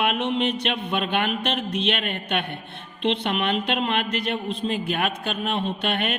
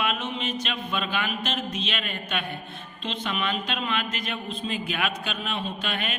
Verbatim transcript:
वालों में जब वर्गांतर दिया रहता है तो समांतर माध्य जब उसमें ज्ञात करना होता है